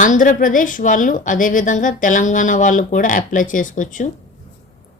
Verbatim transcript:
ఆంధ్రప్రదేశ్ వాళ్ళు అదేవిధంగా తెలంగాణ వాళ్ళు కూడా అప్లై చేసుకోవచ్చు.